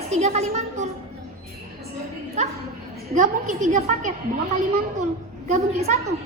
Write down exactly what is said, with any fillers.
Tiga kali mantul. Hah? Gabung ki tiga paket, dua kali mantul. Gabung ki satu.